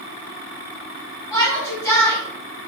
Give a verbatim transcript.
Why won't you die?